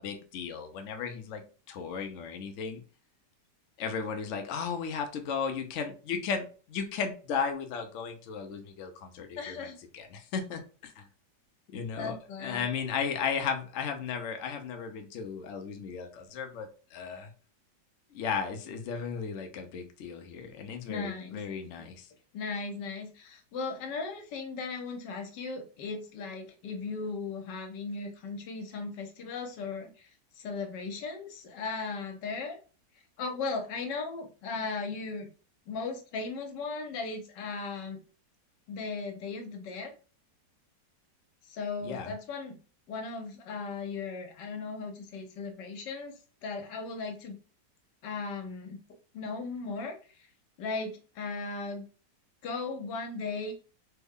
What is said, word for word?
big deal. Whenever he's like touring or anything, everyone is like, "Oh, we have to go. You can, you can, you can't die without going to a Luis Miguel concert if you're Mexican." You know, and I mean, I, I have I have never I have never been to a Luis Miguel concert, but uh, yeah, it's it's definitely like a big deal here, and it's very Nice. very nice. Nice, nice. Well, another thing that I want to ask you, it's like if you have in your country some festivals or celebrations uh there. Oh, well, I know uh your most famous one that is um the Day of the Dead. So Yeah, that's one one of uh your, I don't know how to say it, celebrations that I would like to um know more. Like uh go one day